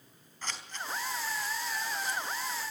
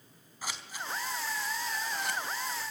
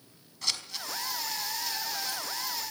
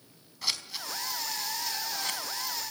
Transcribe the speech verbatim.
(no speech)